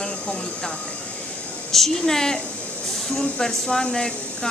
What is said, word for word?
în comunitate. Cine sunt persoane